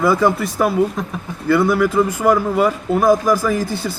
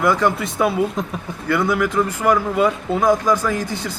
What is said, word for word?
Welcome to İstanbul. Yanında metrobüsü var mı? Var. Onu atlarsan yetişirsin.